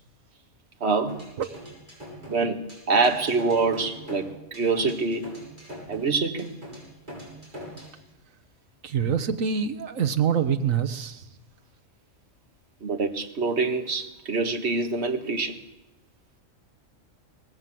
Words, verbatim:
How? When apps rewards like curiosity every second? Curiosity is not a weakness. But exploding curiosity is the manipulation.